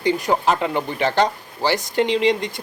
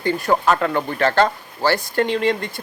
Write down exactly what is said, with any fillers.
তিনশো আটানব্বই টাকা। ওয়েস্টার্ন ইউনিয়ন দিচ্ছে